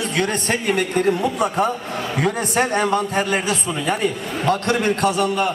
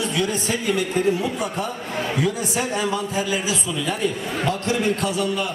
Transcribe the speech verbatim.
Yöresel yemekleri mutlaka yöresel envanterlerde sunun. Yani bakır bir kazanda